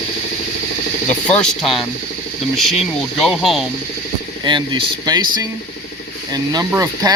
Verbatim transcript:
the first time, the machine will go home and the spacing and number of passes